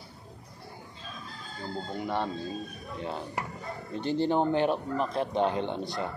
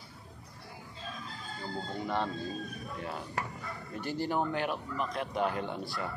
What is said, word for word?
yung bubong namin. Ayan. Medyo hindi naman mahirap umakyat dahil ano siya,